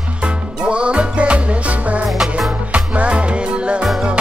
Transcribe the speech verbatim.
Wanna tell us my, my love.